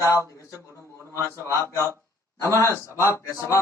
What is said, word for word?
दिवस गुण महासभाभ्य नमः सभाभ्य सभा